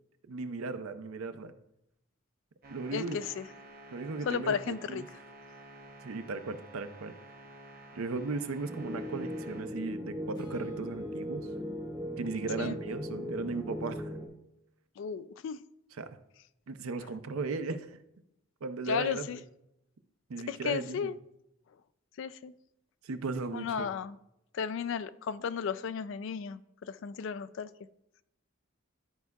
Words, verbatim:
Ni mirarla, ni mirarla. Lo único Es que, que sí, lo único que solo tengo para es... gente rica. Sí, tal cual, tal cual. Yo donde tengo es como una colección así de cuatro carritos antiguos, que ni siquiera eran Sí. míos, son- eran de mi papá. Uh, O sea, se los compró él cuando ya era claro, grande. sí. Ni Es siquiera que de sí, niño. sí, sí. Sí pasa mucho. Uno termina l- comprando los sueños de niño para sentir la nostalgia.